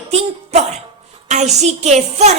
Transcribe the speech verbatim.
Think por. Així que fora!